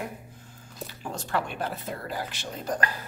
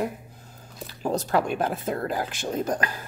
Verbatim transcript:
It was probably about a third actually, but